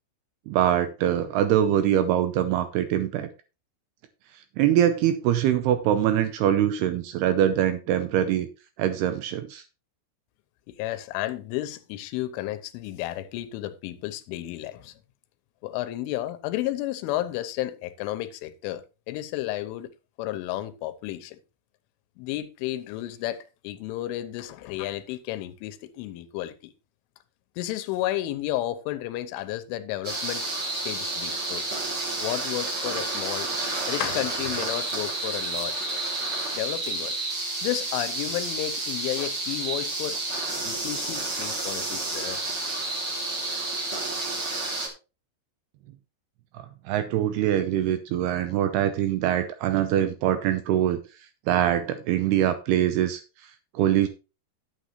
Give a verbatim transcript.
but uh, other worry about the market impact. India keep pushing for permanent solutions rather than temporary exemptions. Yes, and this issue connects the directly to the people's daily lives. For India, agriculture is not just an economic sector, it is a livelihood for a long population. The trade rules that ignore this reality can increase the inequality. This is why India often reminds others that development stages before. What works for a small, rich country may not work for a large, developing one. This argument makes India a key voice for inclusive trade policies, brother. I totally agree with you. And what I think that another important role that India plays is coali-